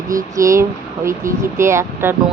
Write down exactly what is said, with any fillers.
এদিকে ওইদিকে একটা